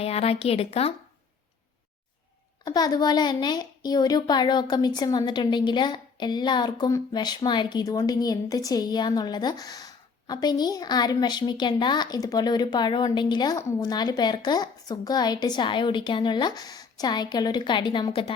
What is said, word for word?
തയ്യാറാക്കിയെടുക്കാം. അപ്പോൾ അതുപോലെ തന്നെ ഈ ഒരു പഴമൊക്കെ മിച്ചം വന്നിട്ടുണ്ടെങ്കിൽ എല്ലാവർക്കും വിഷമമായിരിക്കും, ഇതുകൊണ്ട് ഇനി എന്ത് ചെയ്യുക എന്നുള്ളത്. അപ്പോൾ ഇനി ആരും വിഷമിക്കേണ്ട. ഇതുപോലെ ഒരു പഴം ഉണ്ടെങ്കിൽ മൂന്നാല് പേർക്ക് സുഖമായിട്ട് ചായ കുടിക്കാനുള്ള ചായക്കുള്ളൊരു കടി നമുക്ക്